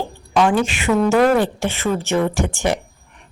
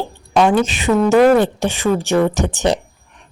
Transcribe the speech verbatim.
অনেক সুন্দর একটা সূর্য উঠেছে।